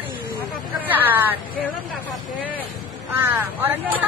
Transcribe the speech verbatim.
Pekerjaan. Helm nggak pakai. Ah, orangnya